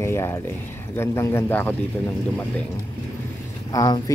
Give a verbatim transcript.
nangyayari. Gandang ganda ako dito nang dumating. Um,